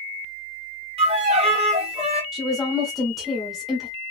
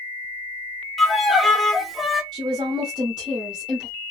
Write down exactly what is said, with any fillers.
She was almost in tears, in